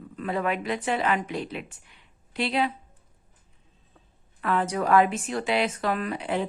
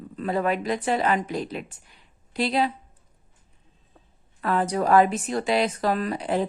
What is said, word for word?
मतलब white blood cell and platelets, ठीक है। आ, जो आरबीसी होता है इसको हम